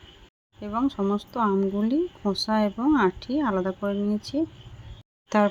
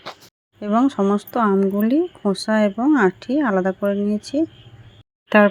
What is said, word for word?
এবং সমস্ত আমগুলি খোসা এবং আঁটি আলাদা করে নিয়েছি।